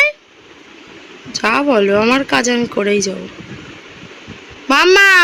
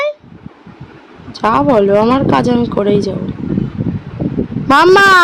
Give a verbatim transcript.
যা বলো, আমার কাজ আমি করেই যাবো। মাম্মা